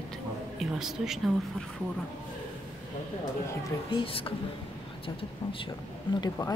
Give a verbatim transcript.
и восточного фарфора, и европейского. Хотя вот это, по-моему, все. Ну, либо